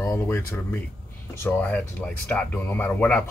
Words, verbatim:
all the way to the meat. So I had to like stop doing, no matter what I